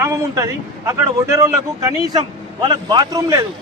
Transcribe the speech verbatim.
గ్రామం ఉంటుంది. అక్కడ ఒడ్డెరోళ్లకు కనీసం వాళ్ళకి బాత్రూమ్ లేదు.